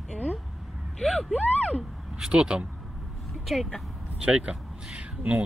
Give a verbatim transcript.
Что там? Чайка. Чайка? Ну,